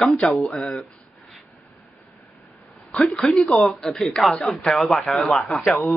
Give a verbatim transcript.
咁就誒，佢佢呢個誒，譬如教授，題外話題外話就。